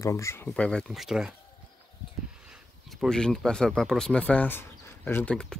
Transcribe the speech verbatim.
Vamos, o pai vai-te mostrar. Depois a gente passa para a próxima fase. A gente tem que